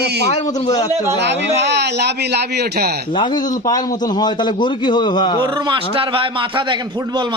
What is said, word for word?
পায়ের মতন বয়ে যাচ্ছে লাভি ভাই, লাভি লাভি ওঠা লাভি যদি পায়ের মতন হয় তাহলে গরু কি হবে ভাই? গরুর মাস্টার ভাই, মাথা দেখেন ফুটবল